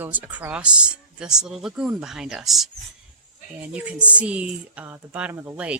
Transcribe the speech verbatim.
goes across this little lagoon behind us. And you can see uh, the bottom of the lake.